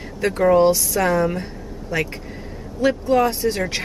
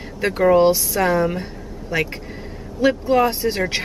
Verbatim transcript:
the girls some like lip glosses or